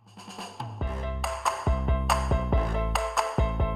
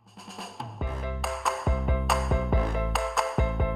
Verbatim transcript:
(no speech)